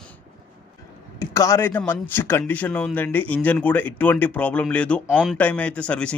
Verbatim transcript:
Car అయితే మంచి కండిషన్లో ఉందండి. ఇంజన్ కూడా ఎటువంటి ప్రాబ్లం లేదు. ఆన్ టైం అయితే సర్వీసింగ్